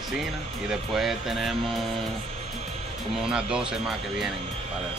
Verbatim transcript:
Y después tenemos como unas doce más que vienen para